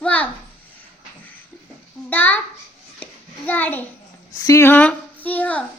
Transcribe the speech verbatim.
वाघ. दाट झाडे. सिंह. सिंह.